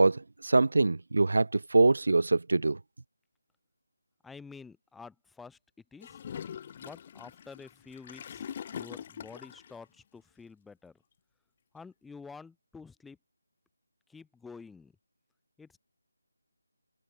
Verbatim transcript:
or something you have to force yourself to do? I mean, at first it is, but after a few weeks, your body starts to feel better and you want to sleep, keep going. It's